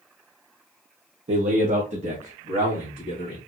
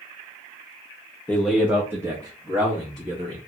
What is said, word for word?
They lay about the deck, growling together in